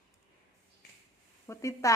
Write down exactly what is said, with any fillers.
กดติดตาม